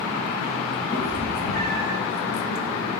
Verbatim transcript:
(no speech)